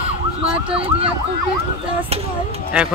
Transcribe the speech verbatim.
মাছটা নিয়ে খুবই মজা আসছে ভাই।